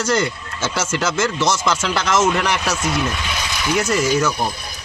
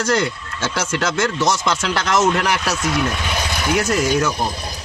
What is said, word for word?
আছে, একটা সেটআপের দশ পার্সেন্ট টাকাও উঠে না একটা সিজনে, ঠিক আছে, এরকম।